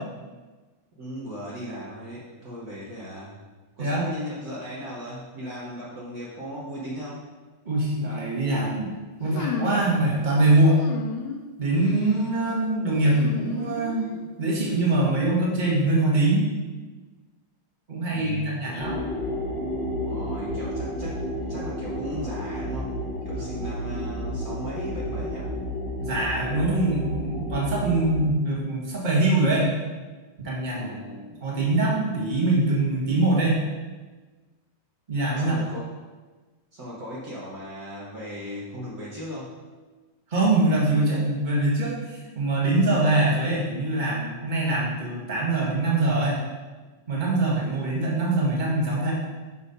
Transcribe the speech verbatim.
Cũng vừa đi làm thôi đấy, thôi về thôi à. Cuộc Thế sống á? nhân nhật dạo này nào rồi? Đi làm gặp đồng nghiệp có vui tính không? Ui, dạo này đi làm vất vả quá, phải toàn về muộn. Đến ờ, đồng nghiệp thì cũng ờ, dễ chịu nhưng mà mấy ông cấp trên thì hơi khó tính, cũng hay nhạt nhạt lắm. Rồi kiểu chắc chắc chắc là kiểu cũng già đúng không? Kiểu sinh năm ờ, sáu mấy bảy mấy nhỉ? Dạ, nói chung toàn sắp được sắp về hưu rồi đấy, càng nhạt khó tính lắm, để ý mình từng tí một đấy. Đi làm thế Xong rồi nào? có xong rồi có cái kiểu mà về không được về trước không? Không, làm gì có chuyện về đến trước, mà đến giờ về rồi ấy, kiểu như làm nay làm từ tám giờ đến năm giờ ấy, mà năm giờ phải ngồi đến tận năm giờ mười lăm mình giáo thật.